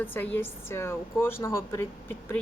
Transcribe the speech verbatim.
Це є у кожного підприємства.